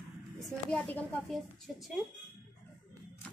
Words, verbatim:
इसमें भी आर्टिकल काफ़ी अच्छे अच्छे हैं।